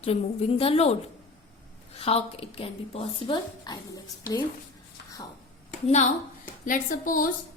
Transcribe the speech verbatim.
removing the load. How it can be possible? I will explain how. Now, let's suppose